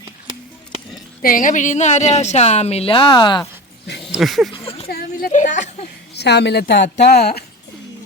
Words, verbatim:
തേങ്ങ പിഴിയുന്ന ആരാ? ഷാമില. ഷാമില താത്ത.